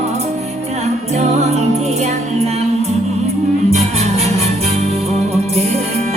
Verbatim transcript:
กับน้องที่ยังนำมาโอบเดิน